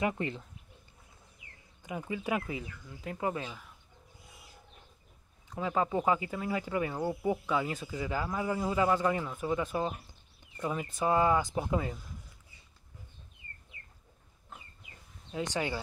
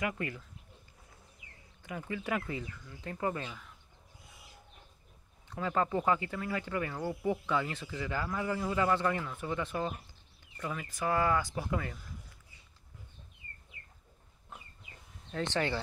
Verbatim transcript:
tranquilo. Tranquilo, tranquilo. Não tem problema. Como é para porco aqui também não vai ter problema. Ou porco, galinha se eu quiser dar. Mas galinha eu vou dar as galinhas não. Só vou dar só... Provavelmente só as porcas mesmo. É isso aí, galera.